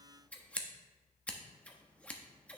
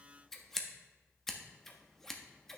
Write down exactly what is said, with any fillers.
(no speech)